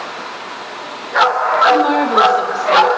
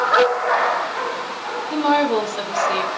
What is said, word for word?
The marvelous little saint.